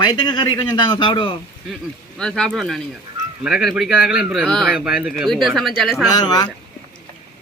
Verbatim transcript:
பைத்தங்க கறி கொஞ்சம் தாங்க சாப்பிடுவோம். ம் சாப்பிடுவோம். நான் நீங்கள் மிளகறி பிடிக்காதாங்களே பயந்துக்கு வீட்டை சமைச்சாலே சாப்பிடுவோம்.